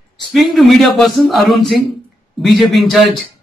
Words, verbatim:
Speaking to media person Arun Singh, B J P in charge